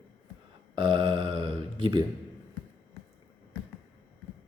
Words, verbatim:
Ee, gibi.